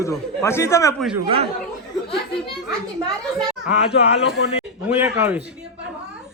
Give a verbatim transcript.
પછી તમે પૂછ્યું કા? હા જો આ લોકોની હું એક આવીશ.